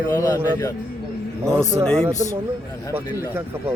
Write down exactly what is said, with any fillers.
Eyvallah Necat. Nasılsın, iyi misin? Baktım kapalı.